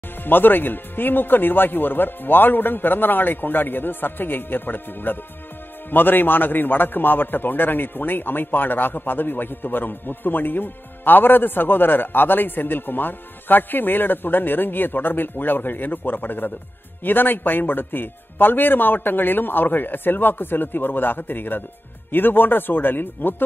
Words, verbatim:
மதுரையில் திமுக நிர்வாகி ஒருவர் வாளுடன் பிறந்த நாளை கொண்டாடியது சர்ச்சையை ஏற்படுத்தியுள்ளது. மதுரை மாநகரின் வடக்கு மாவட்ட தொண்டரணி துணை அமைப்பாளராக பதவி வகித்து வரும் முத்துமணியும் அவரது சகோதரர் அதலை செந்தில்குமார் கட்சி மேலிடத்துடன் நெருங்கிய தொடர்பில் உள்ளவர்கள் என்று கூறப்படுகிறது. இதனை பயன்படுத்தி பல்வேறு மாவட்டங்களிலும் அவர்கள் செல்வாக்கு செலுத்தி வருவதாக தெரிகிறது. இதுபோன்ற சூழலில் முத்து